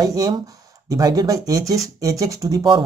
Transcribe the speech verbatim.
by m divided by hx hx to the power